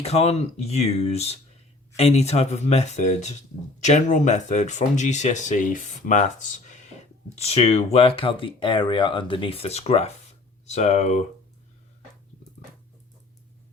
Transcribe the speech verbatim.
can't use any type of method, general method from G C S E maths to work out the area underneath this graph. So